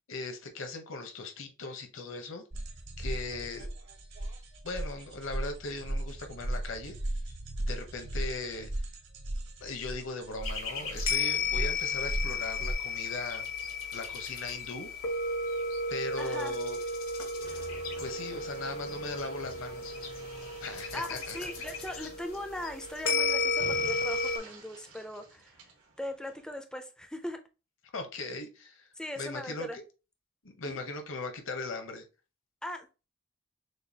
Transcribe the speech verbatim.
este, que hacen con los tostitos y todo eso, que, bueno, no, la verdad te digo, no me gusta comer en la calle. De repente, yo digo de broma, ¿no? Estoy, voy a empezar a explorar la comida, la cocina hindú, pero, ajá, pues sí, o sea, nada más no me lavo las manos. Ah, sí, de hecho, le tengo una historia muy graciosa porque yo trabajo con hindús, pero te platico después. Ok, Sí, es me una imagino aventura. que, me imagino que me va a quitar el hambre. Ah,